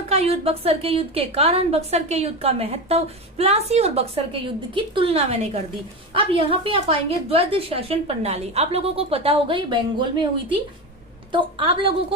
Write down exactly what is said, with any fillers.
का युद्ध, बक्सर के युद्ध के कारण, बक्सर के युद्ध का महत्व, प्लासी और बक्सर के युद्ध की तुलना मैंने कर दी। अब यहाँ पे आप आएंगे द्वैध शासन प्रणाली। आप लोगों को पता होगा ये बंगाल में हुई थी, तो आप लोगों को